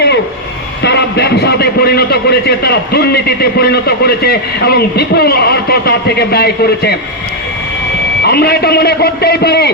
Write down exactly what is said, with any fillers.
তারা ব্যবসাতে পরিণত করেছে, তারা দুর্নীতিতে পরিণত করেছে এবং বিপুল অর্থ তার থেকে ব্যয় করেছে। আমরা এটা মনে করতেই পারি